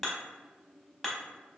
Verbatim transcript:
(no speech)